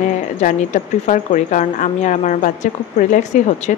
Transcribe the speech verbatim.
জার্নিটা প্রিফার করি, কারণ আমি আর আমার বাচ্চা খুব রিল্যাক্সই হচ্ছে।